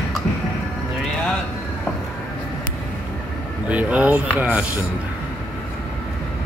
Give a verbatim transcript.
And there you have it. The old-fashioned.